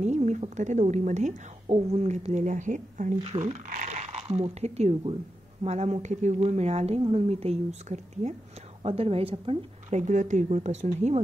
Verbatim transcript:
मी फक्त त्या दोरीमध्ये ओवून घेतलेले आहेत आणि हे मोठे तिळगुळ, मला मोठे तिळगुळ मिळाले म्हणून मी ते यूज करते आहे. अदरवाईज आपण रेग्युलर तिळगुळपासूनही